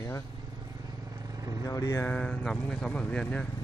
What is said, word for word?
Cùng nhau đi ngắm cái xóm Bản Diền nhá.